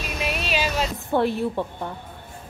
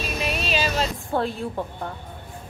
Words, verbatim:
नहीं है बस फॉर यू पप्पा।